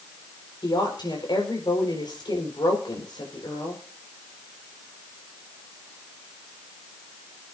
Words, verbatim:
"He ought to have every bone in his skin broken," said the Earl.